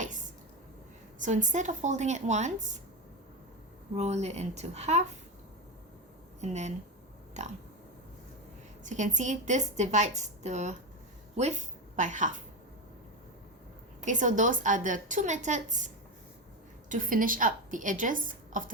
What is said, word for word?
twice. So instead of folding it once, roll it into half and then down. So you can see this divides the width by half. Okay, so those are the two methods to finish up the edges of the